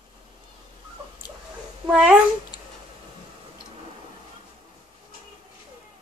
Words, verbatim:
Mời em.